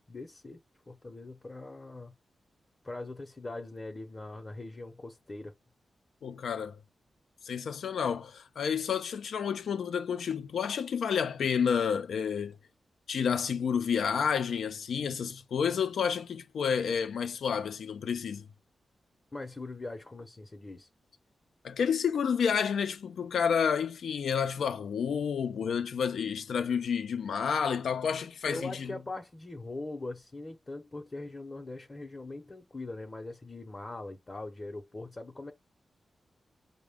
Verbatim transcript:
descer de Fortaleza para para as outras cidades, né, ali na, na região costeira. Pô, cara, sensacional. Aí só deixa eu tirar uma última dúvida contigo. Tu acha que vale a pena é, tirar seguro viagem, assim, essas coisas, ou tu acha que, tipo, é, é mais suave, assim, não precisa? Mas seguro viagem, como assim, você diz? Aquele seguro viagem, né, tipo, pro cara, enfim, relativo a roubo, relativo a extravio de, de mala e tal, tu acha que faz Eu acho que a sentido? parte de roubo, assim, nem tanto, porque a região do Nordeste é uma região bem tranquila, né? Mas essa de mala e tal, de aeroporto, sabe como é?